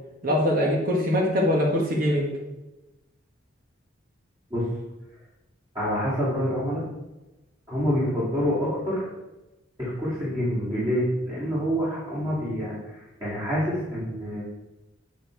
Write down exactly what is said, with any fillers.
الافضل اجيب كرسي مكتب ولا كرسي جيمنج؟ بص، على حسب بقى العملاء، هم بيفضلوا اكتر الكورس الجيمنج. ليه؟ لان هو هم بي يعني حاسس ان